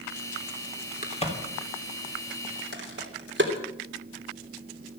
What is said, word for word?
(no speech)